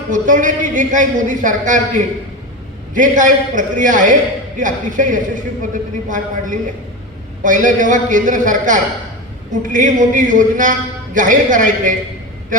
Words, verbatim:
पोचवण्याची जी काही मोदी सरकारची जे काही प्रक्रिया आहे ती अतिशय यशस्वी पद्धतीने पार पाडलेली आहे. पहिलं जेव्हा केंद्र सरकार कुठलीही मोठी योजना जाहीर करायचे